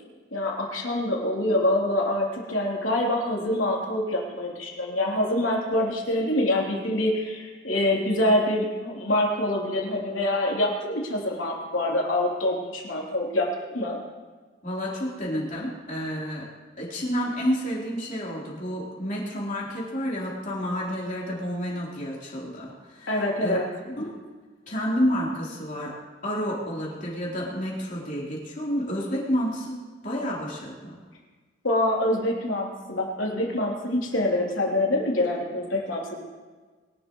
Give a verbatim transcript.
Ya akşam da oluyor valla artık yani galiba hazır mantı alıp yapmayı düşünüyorum. Yani hazır mantı bu arada hiç denedin mi? Yani bildiğin bir e, güzel bir marka olabilir hani veya yaptın mı hiç hazır mantı bu arada alıp donmuş mantı alıp yaptın mı? Valla çok denedim. Ee, Çin'den en sevdiğim şey oldu. Bu Metro Market var ya, hatta mahallelerde Bonvena diye açıldı. Evet Ee, evet. Onun kendi markası var. Aro olabilir ya da Metro diye geçiyor. Onun Özbek mantısı bayağı başarılı. Bu Özbek mantısı bak Özbek mantısını hiç denemedim. Sen denedin mi genelde Özbek mantısı?